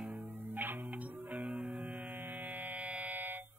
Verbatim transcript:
(no speech)